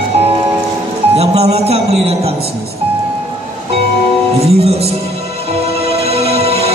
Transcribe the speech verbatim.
Yang pelan belakang boleh datang sini. If you look